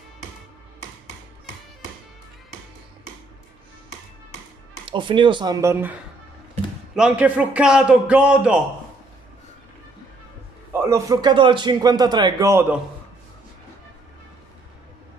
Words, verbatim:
Ho finito Sunburn. L'ho anche fruccato, godo! L'ho fruccato al cinquantatré, godo!